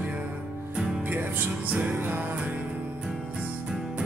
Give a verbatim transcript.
Pierwszym z